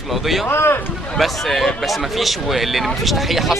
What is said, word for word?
القضيه بس بس ما فيش لان ما فيش تحقيق حصل.